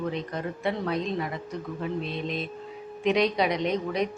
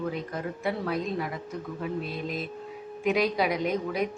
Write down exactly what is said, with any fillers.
உரை கருத்தன் மயில் நடத்து குகன் வேலே திரைக்கடலை உடைத்து